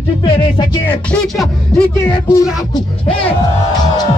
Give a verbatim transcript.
Diferença, quem é pica e quem é buraco. É.